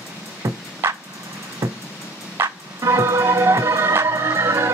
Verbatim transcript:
(no speech)